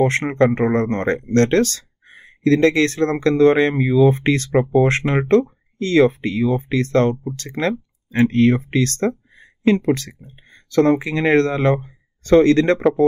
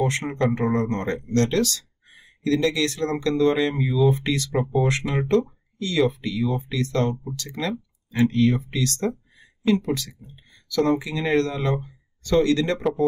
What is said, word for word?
proportional controller എന്ന് പറയും. That is, ഇതിന്റെ കേസിൽ നമുക്ക് എന്ത് പറയാം? U of t is proportional to E of t. U of t is the output signal and E of t is the input signal. So നമുക്ക് ഇങ്ങനെ എഴുതാമല്ലോ. So ഇതിന്റെ proportion